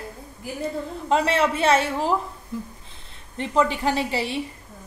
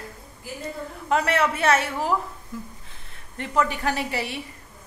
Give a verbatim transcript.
और मैं अभी आई हूँ रिपोर्ट दिखाने गई